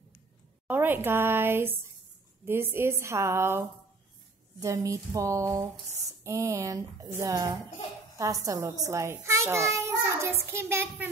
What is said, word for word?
Alright guys, this is how the meatballs and the pasta looks like. Hi so. guys, I just came back from